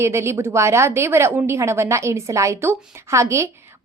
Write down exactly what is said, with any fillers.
ದಲ್ಲಿ ಬುಧವಾರ ದೇವರ ಉಂಡಿ ಹಣವನ್ನ ಎಣಿಸಲಾಯಿತು. ಹಾಗೆ